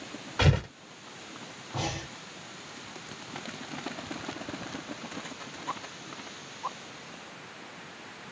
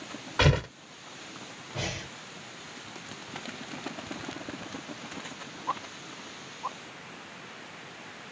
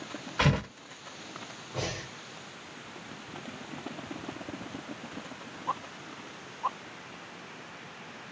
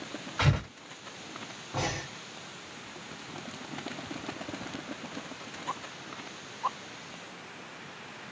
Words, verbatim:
(no speech)